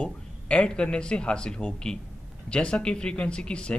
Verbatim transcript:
को ऐड करने से हासिल होगी। जैसा कि फ्रीक्वेंसी की